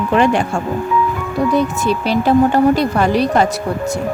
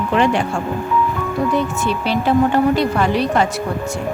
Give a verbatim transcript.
করে দেখাবো। তো দেখছি পেনটা মোটামুটি ভালোই কাজ করছে।